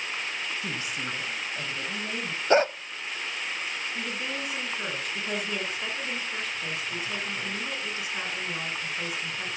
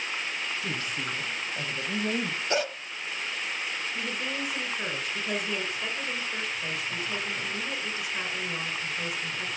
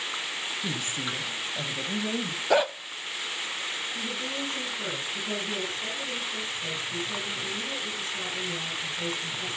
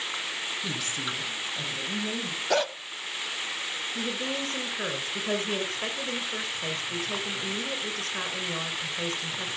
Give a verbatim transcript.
Deep-seated. Evidently waiting. He was being encouraged because he had expected in the first place to be taken immediately to Scotland Yard and placed in custody.